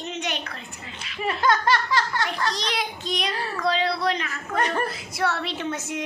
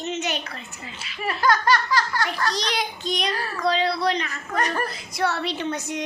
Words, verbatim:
enjoy করছো কি কি করবো না করবো সবই তোমার